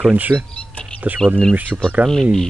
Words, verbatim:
kończy też ładnymi szczupakami i